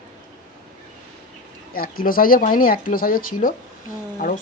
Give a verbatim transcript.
এক কিলো সাইজের পাইনি, এক কিলো সাইজের ছিল, আরও